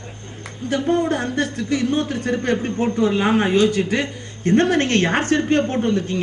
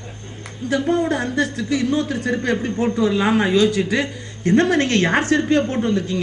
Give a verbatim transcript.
இந்த அம்மாவோட அந்தஸ்துக்கு இன்னொருத்தர் செருப்பை எப்படி போட்டு வரலாம்னு நான் யோசிச்சுட்டு, என்னம்மா நீங்க யார் செருப்பையா போட்டு வந்திருக்கீங்க?